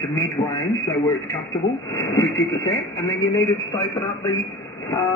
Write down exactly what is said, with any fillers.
to mid-range, so where it's comfortable, fifty percent, and then you needed to open up the uh,